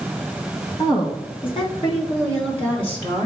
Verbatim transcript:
Oh, is that pretty little yellow dot a star?